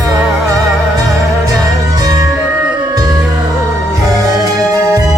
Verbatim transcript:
(no speech)